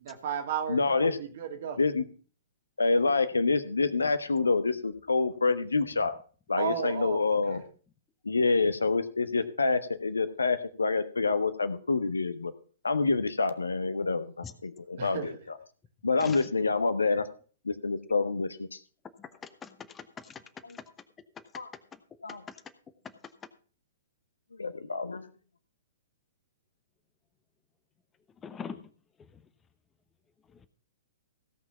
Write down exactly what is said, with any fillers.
That five hours no, this be good to go. This, hey, like him, this this natural though. This is cold Freddy juice shot. Like oh, this ain't no. Uh, okay. Yeah, so it's it's just passion. It's just passion. So I got to figure out what type of food it is, but I'm gonna give it a shot, man. I mean, whatever. I'm thinking I'll give it a shot. But I'm listening, y'all. My bad. I'm listening to stuff. I'm listening.